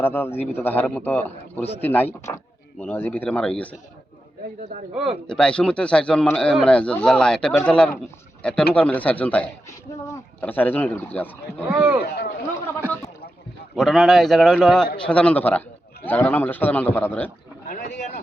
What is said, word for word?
তারা তো জীবিত থাকার মতো পরিস্থিতি নাই, মনে হয় যে ভিতরে মারা হয়ে গেছে। প্রায় সময় তো চারজন মানে মানে জ্বালা একটা বেড় জ্বালার একটা নৌকার মধ্যে চারজন থাকে, তারা চারজন এটার ভিতরে আছে। ঘটনাটা এই জায়গাটা হইল সদানন্দ পাড়া, জায়গাটার নাম হলো সদানন্দ পাড়া ধরে।